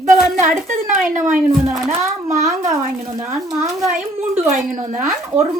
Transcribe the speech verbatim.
இப்போ வந்து அடுத்தது நான் என்ன வாங்கிட்டு வந்தேன்னா மாங்காய் வாங்கிட்டு வந்தேன். மாங்காயும் மூண்டு வாங்கிட்டு வந்தேன். ஒரு